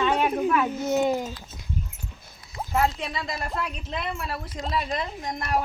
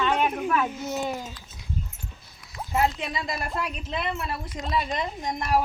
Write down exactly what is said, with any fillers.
काय अगं भाजी काल त्या नंदाला सांगितलं मला उशीर लागल नाव